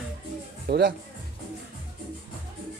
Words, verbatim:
Ya udah.